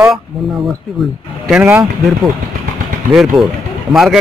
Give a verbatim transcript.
మొన్న వస్తీ పోయి టెన్గా బీర్పూర్ బీర్పూర్ మార్కెట్